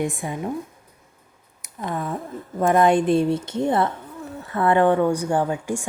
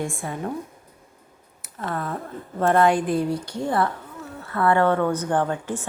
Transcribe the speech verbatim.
చేశాను. వరాయి దేవికి ఆరవ రోజు కాబట్టి